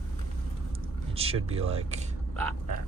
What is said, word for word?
It should be like that.